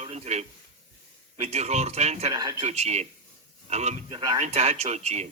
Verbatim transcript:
odhan jiray midi roortaynta ha joojiyeen ama midi raacinta ha joojiyeen